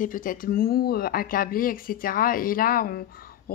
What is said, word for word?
peut-être mou, accablé, et cetera. Et là, on,